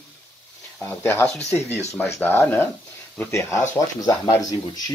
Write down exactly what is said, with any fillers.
Ah, o terraço de serviço, mas dá, né? Para o terraço, ótimos armários embutidos.